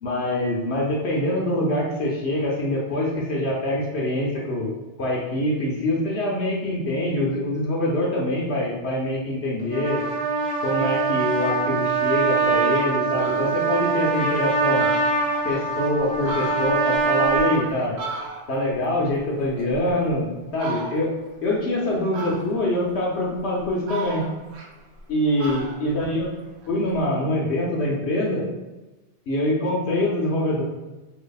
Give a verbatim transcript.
Mas, mas dependendo do lugar que você chega, assim, depois que você já pega experiência com, com a equipe em si, você já meio que entende, o, de- o desenvolvedor também vai, vai meio que entender como é que o arquivo chega para ele, sabe? Então você pode ter essa interação pessoa por pessoa para falar, e aí, tá, tá legal o jeito que eu tô enviando, sabe? Eu, eu tinha essa dúvida tua e eu ficava preocupado com isso também. E, e daí eu fui numa, num evento da empresa e eu encontrei o desenvolvedor.